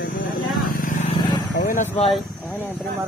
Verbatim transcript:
Awareness, bhai.